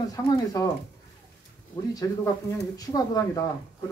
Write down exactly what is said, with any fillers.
상황에서 우리 제주도 같은 경우는 추가 부담이다.